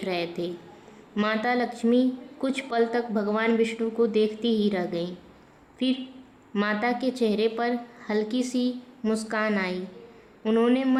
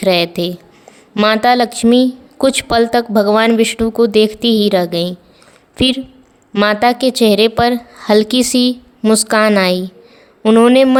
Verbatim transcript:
रहे थे। माता लक्ष्मी कुछ पल तक भगवान विष्णु को देखती ही रह गईं। फिर माता के चेहरे पर हल्की सी मुस्कान आई। उन्होंने